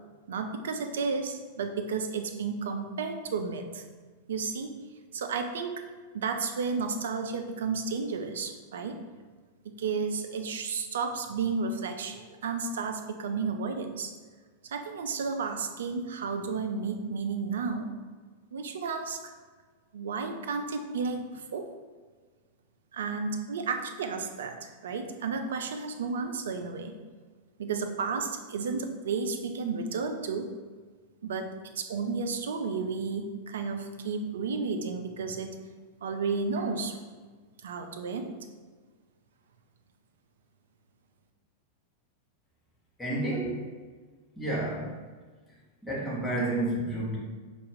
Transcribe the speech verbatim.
Not because it is, but because it's been compared to a myth. You see? So I think that's where nostalgia becomes dangerous, right? Because it sh- stops being reflection and starts becoming avoidance. So I think instead of asking, how do I make meaning now? We should ask, why can't it be like before? And we actually ask that, right? And that question has no answer in a way. Because the past isn't a place we can return to, but it's only a story we kind of keep rereading because it already knows how to end. Ending? Yeah, that comparison is brutal.